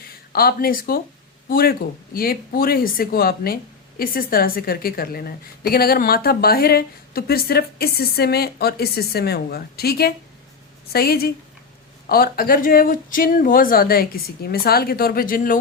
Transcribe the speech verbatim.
आपने इसको पूरे को, ये पूरे हिस्से को आपने इस इस तरह से करके कर लेना है। लेकिन अगर माथा बाहर है तो फिर सिर्फ इस हिस्से में और इस हिस्से में होगा, ठीक है, सही है जी। और अगर जो है वो चिन बहुत ज़्यादा है किसी की, मिसाल के तौर पे जिन लोगों